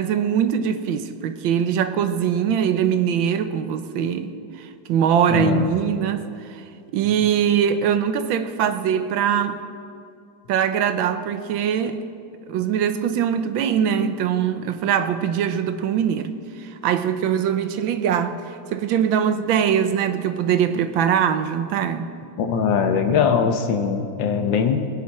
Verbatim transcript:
Mas é muito difícil, porque ele já cozinha, ele é mineiro, como você, que mora em Minas, e eu nunca sei o que fazer para para agradar, porque os mineiros cozinham muito bem, né? Então eu falei, ah, vou pedir ajuda para um mineiro. Aí foi que eu resolvi te ligar. Você podia me dar umas ideias, né, do que eu poderia preparar no jantar? Ah, legal, sim. É bem